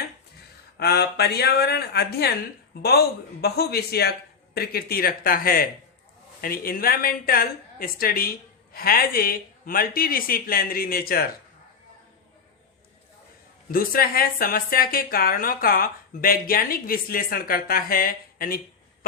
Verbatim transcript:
पर्यावरण अध्ययन बहु बहुविषयक प्रकृति रखता है, यानी environmental study has a multi disciplinary nature. दूसरा है समस्या के कारणों का वैज्ञानिक विश्लेषण करता है, यानी